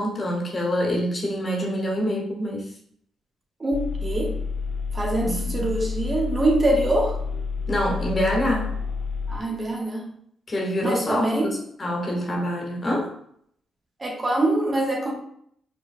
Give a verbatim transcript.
Contando que ela ele tira em média um milhão e meio por mês. O quê? Fazendo cirurgia no interior? Não, em B H. Ah, em B H. Que ele virou Mas sócio do também hospital que ele trabalha. Hã? é como, mas é como